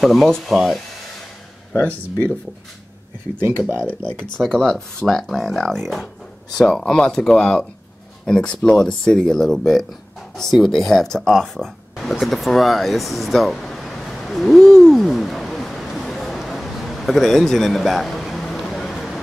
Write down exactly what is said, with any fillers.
For the most part, Paris is beautiful. If you think about it, like it's like a lot of flat land out here. So I'm about to go out and explore the city a little bit, see what they have to offer. Look at the Ferrari. This is dope. Woo! Look at the engine in the back.